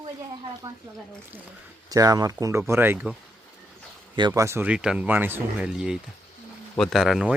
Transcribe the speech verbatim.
ચા અમારો કુંડો ભરાઈ ગયો એ પાછું રિટર્ન પાણી શું હે લઈએ વધારાનું હોય